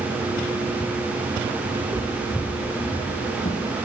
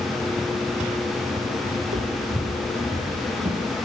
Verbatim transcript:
(no speech)